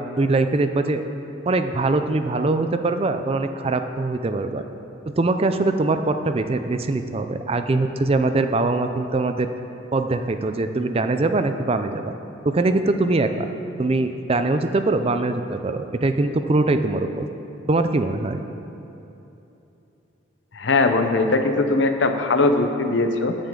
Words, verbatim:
তুই লাইফে দেখবা যে অনেক ভালো, তুমি ভালো হতে পারবা, আবার অনেক খারাপ হতে পারবা। তো তোমাকে আসলে তোমার পথটা বেছে বেছে নিতে হবে। আগে হচ্ছে যে আমাদের বাবা মা কিন্তু আমাদের পথ দেখাইতো যে তুমি ডানে যাবা নাকি বামে যাবা। ওখানে কিন্তু তুমি একা, তুমি ডানেও যেতে পারো বামেও যেতে পারো, এটা কিন্তু পুরোটাই তোমার উপর। তোমার কি মনে হয়? হ্যাঁ বন্ধু, এটা কিন্তু তুমি একটা ভালো যুক্তি দিয়েছো।